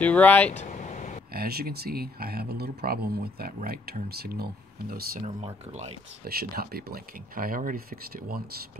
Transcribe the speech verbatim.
to right. As you can see, I have a little problem with that right turn signal and those center marker lights. They should not be blinking. I already fixed it once, but